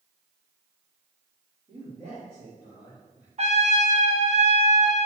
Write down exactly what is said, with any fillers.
"You bet," said Pod.